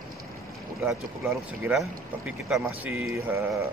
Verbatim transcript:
Udah cukup larut saya kira, tapi kita masih uh,